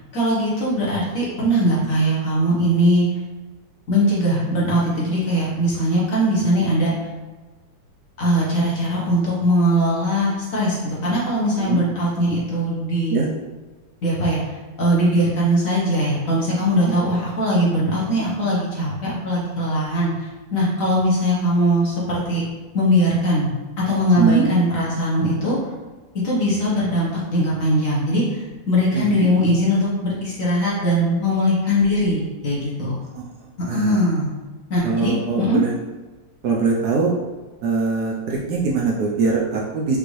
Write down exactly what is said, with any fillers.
Kalau gitu berarti pernah nggak kayak kamu ini mencegah burnout itu? Jadi kayak misalnya kan bisa nih ada, eee, cara-cara untuk mengelola stres gitu, karena kalau misalnya Mhm. burnout-nya itu di Ya. di apa ya, eee, dibiarkan saja ya, kalau misalnya kamu udah tahu, "Wah aku lagi burnout nih, aku lagi capek, aku lagi kelelahan." Nah kalau misalnya kamu seperti membiarkan atau Mhm. mengabaikan perasaanmu itu, itu bisa berdampak jangka panjang. Jadi berikan dirimu Mhm. izin untuk beristirahat dan memulihkan diri, kayak gitu. Oh, nah, Heeh. Nah jadi kalau mhm? boleh kalau boleh tahu, eee, triknya gimana tuh biar aku bis